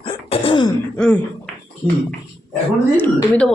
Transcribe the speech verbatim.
কি এখন তুমি তো